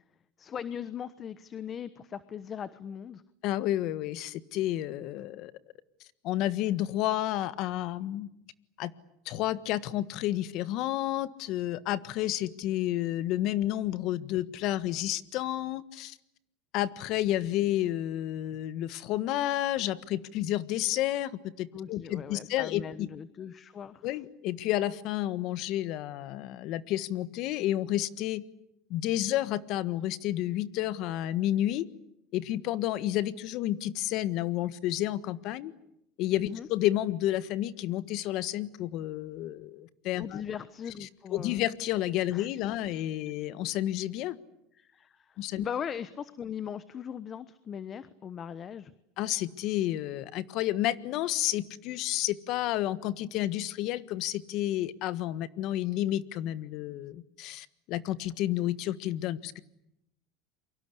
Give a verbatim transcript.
Soigneusement sélectionné pour faire plaisir à tout le monde? Ah oui, oui, oui, c'était, heu, on avait droit à, mmh, à trois-quatre entrées différentes, heu, après c'était, heu, le même nombre de plats résistants. Après il y avait, heu, le fromage, après plusieurs desserts, peut-être trois OK, ou quatre ouais, ouais, desserts pas et mal, puis heu, de choix. oui et puis à la fin on mangeait la la pièce montée et on restait des heures à table. On restait de huit heures à minuit et puis pendant ils avaient toujours une petite scène là où on le faisait en campagne et il y avait Mmh mh. toujours des membres de la famille qui montaient sur la scène pour, heu, faire, Pour heu, divertir ou pour, pour heu divertir la galerie là et on s'amusait bien. On s'amusait Bah, ouais et je pense qu'on y mange toujours bien de toute manière au mariage. Ah c'était, heu, incroyable. Maintenant c'est plus c'est pas, heu, en quantité industrielle comme c'était avant. Maintenant ils limitent quand même le la quantité de nourriture qu'ils donnent parce que